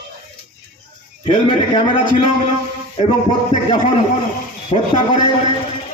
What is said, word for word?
হেলমেটে camera ছিল এবং প্রত্যেক যখন হত্যা করে